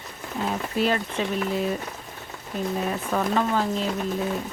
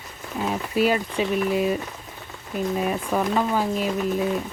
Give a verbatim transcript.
ഫീ അടിച്ച ബില്ല്, പിന്നെ സ്വർണം വാങ്ങിയ ബില്ല്,